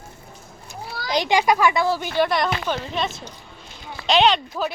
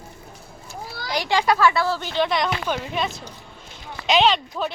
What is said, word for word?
এইটা একটা ফাটাবো, ভিডিওটা এরকম করবি, ঠিক আছে? এরা ধরে